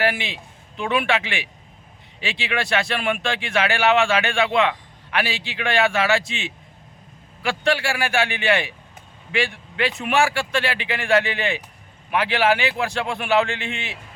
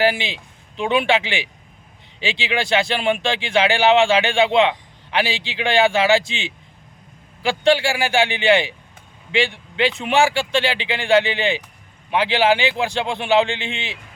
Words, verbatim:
त्यांनी तोडून टाकले। एकीकडे शासन म्हणतं की झाडे लावा झाडे जागवा आणि एकीकडे या झाडाची कत्तल करण्यात आलेली आहे। बे बेशुमार कत्तल या ठिकाणी झालेली आहे। मागील अनेक वर्षापासून लावलेली ही